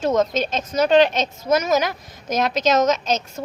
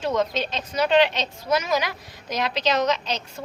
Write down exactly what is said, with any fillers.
to है, फिर x not और एक्स वन हुआ ना, तो यहाँ पे क्या होगा एक्स